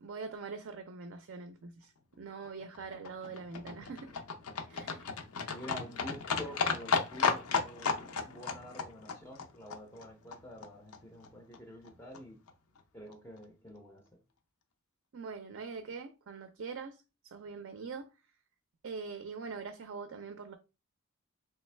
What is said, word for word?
Voy a tomar esa recomendación entonces. No viajar al lado de la ventana. Era un gusto, buena la recomendación, la voy a tomar en cuenta. Argentina es un país que quiero visitar y creo que, que lo voy a hacer. Bueno, no hay de qué, cuando quieras, sos bienvenido. Eh, y bueno, gracias a vos también por la